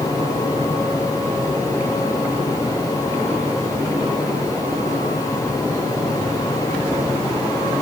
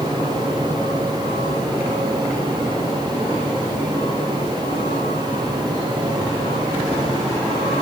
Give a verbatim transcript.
(no speech)